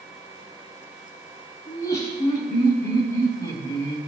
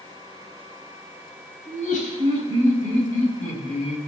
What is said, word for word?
(no speech)